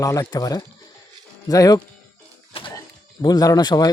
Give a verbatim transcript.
ভালো লাগতে পারে। যাই হোক, ভুল ধারণা সবাই